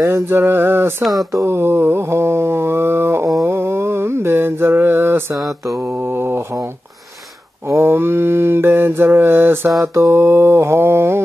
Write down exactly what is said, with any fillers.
Benjara Sato Hong, Om Benjara Sato Hong, Om Benjara Sato Hong.